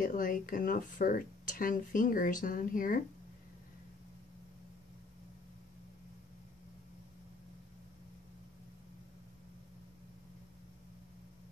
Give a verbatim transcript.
Get like enough for ten fingers on here.